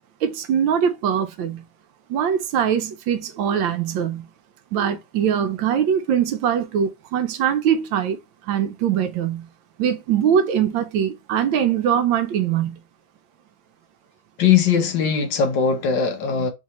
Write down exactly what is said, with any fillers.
It's not a perfect, one size fits all answer, but a guiding principle to constantly try and do better with both empathy and the environment in mind. Preciously, it's about uh, uh,